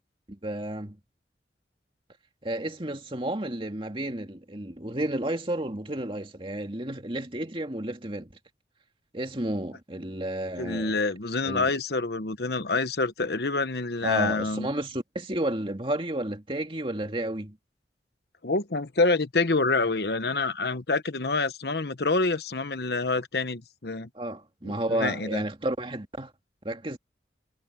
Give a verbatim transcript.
يبقى آه، اسم الصمام اللي ما بين ال- الأذين الأيسر والبطين الأيسر، يعني الليفت اتريوم والليفت فنتركل، اسمه ال البطين ال الأيسر والبطين الأيسر تقريبا ال اه الصمام الثلاثي ولا الإبهاري ولا التاجي ولا الرئوي؟ بص أنا مستبعد التاجي والرئوي، يعني أنا أنا متأكد إن هو يا الصمام المترالي يا الصمام اللي هو التاني اه ما هو الثنائي يعني ده. اختار واحد بقى، ركز.